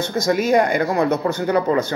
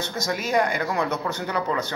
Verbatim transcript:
Eso que salía era como el dos por ciento de la población.